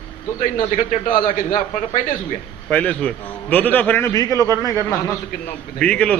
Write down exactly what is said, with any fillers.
ਦੁੱਧ ਇੰਨਾ ਦਿਖ ਚੱਡਾ ਆ ਜਾ ਕੇ ਪਹਿਲੇ ਸੂਏ ਪਹਿਲੇ ਸੂਏ ਦੁੱਧ ਤਾਂ ਫਿਰ ਇਹਨੂੰ ਵੀਹ ਕਿਲੋ ਕੱਢਣਾ ਹੀ ਕਰਨਾ ਵੀਹ ਕਿਲੋ